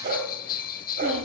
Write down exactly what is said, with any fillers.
(no speech)